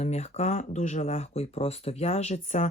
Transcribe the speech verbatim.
М'яка, дуже легко і просто в'яжеться.